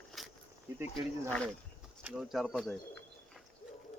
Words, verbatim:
इथे केळीची झाड आहेत, जवळ चार पाच आहेत.